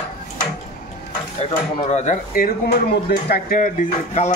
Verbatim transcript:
এটা পনেরো হাজার। এরকমের মধ্যে চারটা কালার